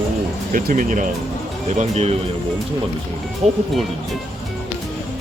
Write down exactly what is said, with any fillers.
배트맨이랑 에반게리온이랑 뭐 엄청 많네. 파워퍼프걸도 있네.